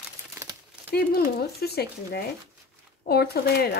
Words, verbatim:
Ve bunu şu şekilde ortalayarak